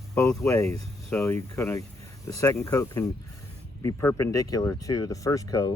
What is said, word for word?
both ways. So you kind of, the second coat can be perpendicular to the first coat,